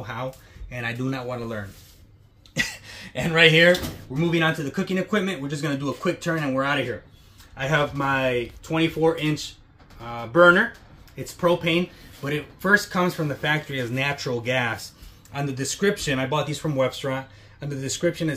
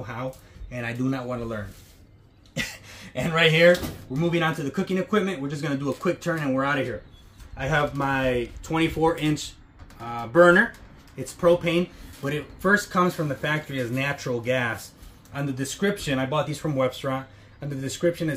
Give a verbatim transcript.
how, and I do not want to learn. And right here, we're moving on to the cooking equipment. We're just going to do a quick turn and we're out of here. I have my twenty-four inch uh, burner. It's propane, but it first comes from the factory as natural gas. On the description, I bought these from Webstron. On the description,